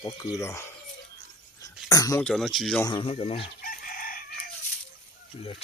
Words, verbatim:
我够了，莫叫那鸡肉，莫叫那。